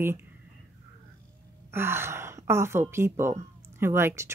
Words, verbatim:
uh, awful people who like to